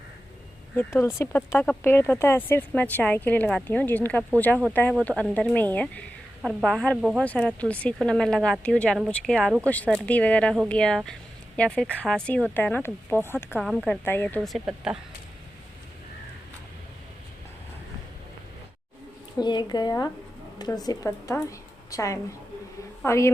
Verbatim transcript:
ये तुलसी पत्ता का पेड़ पता है सिर्फ मैं चाय के लिए लगाती हूँ। जिनका पूजा होता है वो तो अंदर में ही है, और बाहर बहुत सारा तुलसी को ना मैं लगाती हूँ जानबूझ के। आरू को सर्दी वगैरह हो गया या फिर खांसी होता है ना, तो बहुत काम करता है ये तुलसी पत्ता। ये गया तुलसी पत्ता चाय में। और ये